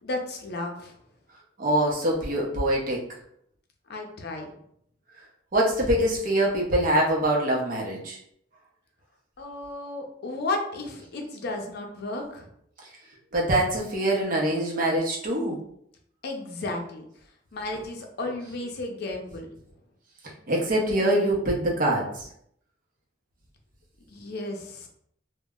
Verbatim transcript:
That's love. Oh, so pu- poetic. I try. What's the biggest fear people have about love marriage? Uh, what if it does not work? But that's a fear in arranged marriage too. Exactly. Marriage is always a gamble. Except here you pick the cards. Yes,